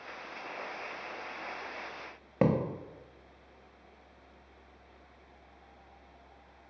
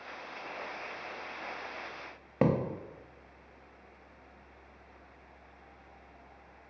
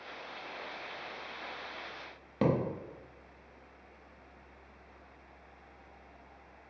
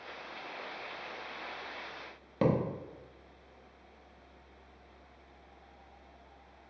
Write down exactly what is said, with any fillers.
(no speech)